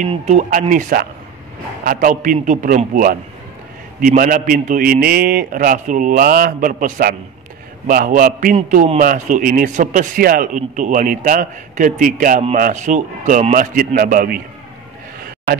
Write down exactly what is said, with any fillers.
pintu An-Nisa atau pintu perempuan, di mana pintu ini Rasulullah berpesan bahwa pintu masuk ini spesial untuk wanita ketika masuk ke Masjid Nabawi.